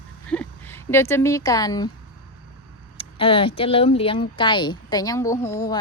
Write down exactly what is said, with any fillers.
เดี๋ยวจะมีการเออจะเริ่มเลี้ยงไก่แต่ยังบ่ฮู้ว่า